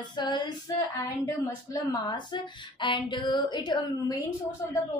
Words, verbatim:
muscles and muscular mass, and uh, it uh, main source of the